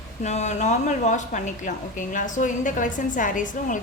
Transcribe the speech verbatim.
Normal wash பண்ணிக்கலாம். ஓகேங்களா? So இந்த கலெக்ஷன் சாரீஸில் உங்களுக்கு